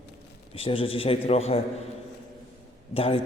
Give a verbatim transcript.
Myślę, że dzisiaj trochę dalej